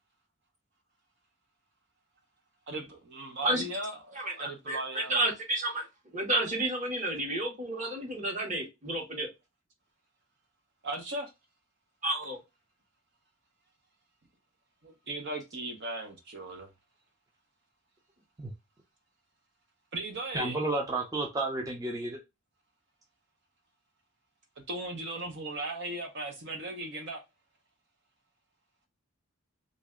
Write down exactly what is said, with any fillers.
ਬਾਜੀ ਆ ਮੈਂ ਸਿੱਧੀ ਸਮਝ ਮੈਂ ਤਾਂ ਸਿੱਧੀ ਸਮਝ ਨਹੀਂ ਲੱਗਦੀ ਵੀ ਉਹ ਫੋਨ ਕਰਦਾ ਨਹੀਂ ਚੁੱਕਦਾ ਸਾਡੇ ਗਰੁੱਪ 'ਚ ਅੱਛਾ ਆਹੋ ਇਹਦਾ ਕੀ ਬੈਂਕ ਚੋਰ ਪ੍ਰੀਦਾ ਟੈਂਪਲ ਵਾਲਾ ਟਰੱਕ ਲੱਤਾ ਵੇਟਿੰਗ ਏਰੀਏ 'ਚ ਤੂੰ ਜਦੋਂ ਉਹਨੂੰ ਫੋਨ ਲਾਇਆ ਸੀ ਆਪਣਾ ਐਸਟੀਮੇਟ ਦਾ ਕੀ ਕਹਿੰਦਾ